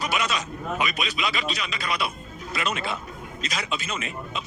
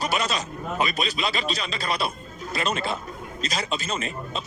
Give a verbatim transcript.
को बना था। अभी पुलिस बुलाकर तुझे अंदर करवाता हूँ। प्रणव ने कहा। इधर अभिनव ने